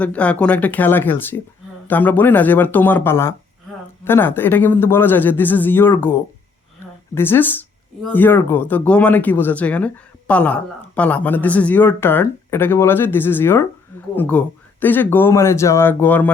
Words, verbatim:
কোনো একটা খেলা খেলছি, তো আমরা বলি না যে এবার তোমার পালা, তাই না? তো এটা কিন্তু বলা যায় যে this is your go, this is your গো। তো গো মানে কি বোঝাচ্ছে এখানে? পালা, পালা মানে দিস ইজ ইয়োর টার্ন, এটাকে বলা যায় দিস ইজ ইয়োর গো। তো এই যে গো মানে যাওয়া, গোয়ার